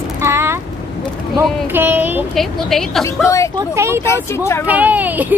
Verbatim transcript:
A bouquet. Bouquet potato. Potatoes bouquet.